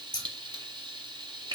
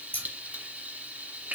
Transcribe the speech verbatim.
(no speech)